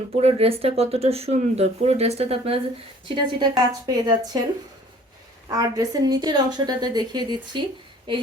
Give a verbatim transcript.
পুরো ড্রেসটা কতটা সুন্দর, পুরো ড্রেসটাতে আপনারা চিটা চিটা কাজ পেয়ে যাচ্ছেন। আর ড্রেসের নিচের অংশটাতে দেখিয়ে দিচ্ছি,